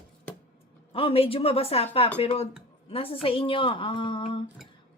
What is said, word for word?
Oh, medyo mabasa pa, pero nasa sa inyo. Ah, uh,